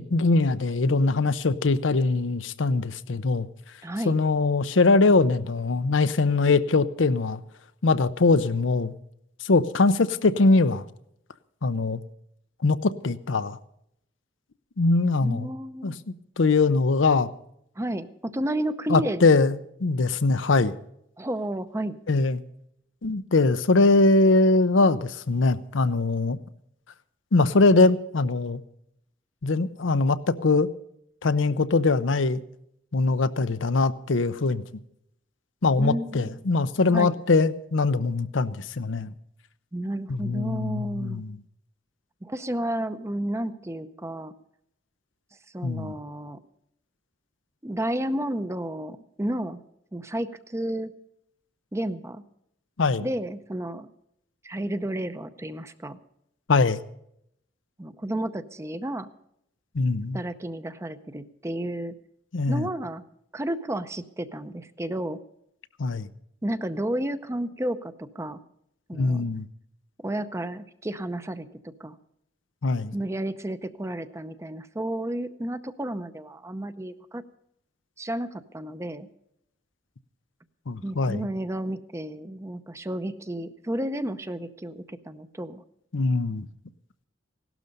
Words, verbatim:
銀河でいろんな話を聞いたりしたんですけど、そはい。のシェラレオネの内戦の影響っていうのは、まだ当時もすごく間接的には、あの、残っていた、んあの、というのがはい。お隣のあっ国で、てですね、はい。ほう、はい。えーで、それがですね、あの、まあ、それで、あの、全、あの、全く他人事ではない物語だなっていうふうに、まあ、うん、思って、まあ、それもあはい。って何度も見たんですよね。うなるほど。ん、私は、うんなんていうか、そうん、の、ダイヤモンドのその採掘現場はい、で、その、チャイルドレーバーといいますか、はい、その子供たちがうん、働きに出されてるっていうのええ、は、軽くは知ってたんですけど、はい、なんかどういう環境かとか、その、うん、親から引き離されてとか、はい、無理やり連れてこられたみたいな、そういうなところまではあんまりわかっ、知らなかったので、あうんこはい、の映画を見て、なんか衝撃、それでも衝撃を受けたのと、うん、